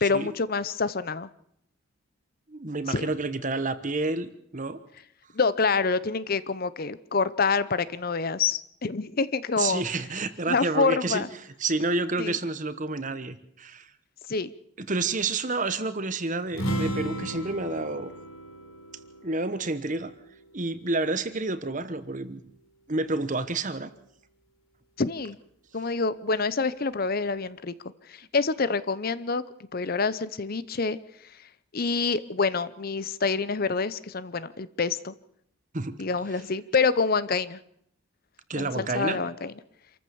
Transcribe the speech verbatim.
pero ¿sí? mucho más sazonado. Me imagino sí. que le quitarán la piel, ¿no? No, claro, lo tienen que como que cortar para que no veas. como sí, gracias, porque es que si, si no yo creo sí. que eso no se lo come nadie. Sí. Pero sí, eso es una, es una curiosidad de, de Perú que siempre me ha dado, me ha dado mucha intriga. Y la verdad es que he querido probarlo, porque me pregunto, ¿a qué sabrá? Sí, como digo, bueno, esa vez que lo probé era bien rico. Eso te recomiendo, pues lograrse el ceviche y, bueno, mis tallarines verdes, que son, bueno, el pesto, digámoslo así, pero con huancaína. ¿Qué es la huancaína? La huancaína?